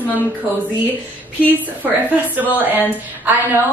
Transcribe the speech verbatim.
Cozy piece for a festival, and I know